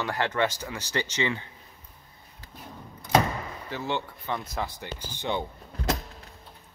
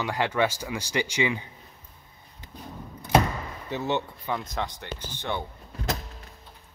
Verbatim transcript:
on the headrest and the stitching, they look fantastic. So